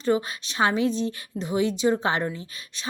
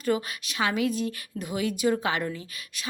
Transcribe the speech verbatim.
স্বামীজি ধৈর্যর কারণে।